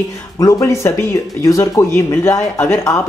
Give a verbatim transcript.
Globally सभी user को ये मिल रहा है। अगर आप